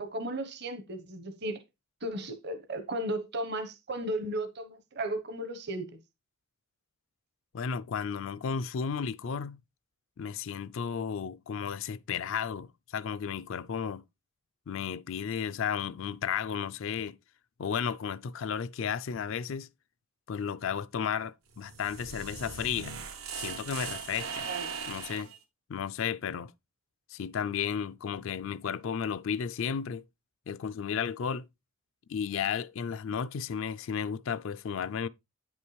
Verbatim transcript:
¿cómo lo sientes? Es decir, tus, cuando tomas, cuando no tomas trago, ¿cómo lo sientes? Bueno, cuando no consumo licor, me siento como desesperado, o sea, como que mi cuerpo me pide, o sea, un, un trago, no sé, o bueno, con estos calores que hacen a veces, pues lo que hago es tomar bastante cerveza fría. Siento que me refresca, no sé, no sé, pero sí también como que mi cuerpo me lo pide siempre, el consumir alcohol, y ya en las noches sí me, sí me gusta pues fumarme